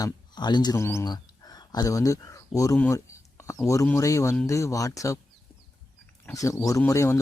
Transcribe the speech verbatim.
அழிஞ்சிருமாங்க. அது வந்து ஒரு முறை ஒரு முறை வந்து வாட்ஸ்அப் ஒரு முறை வந்து